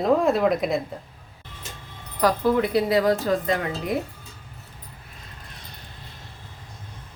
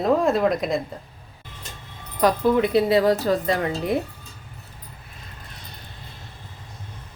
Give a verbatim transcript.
అది ఉడకనిద్దాం. పప్పు ఉడికిందేమో చూద్దామండి.